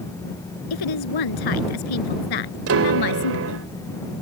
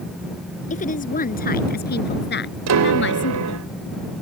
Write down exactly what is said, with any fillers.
If it is one type as painful as that, have my sympathy.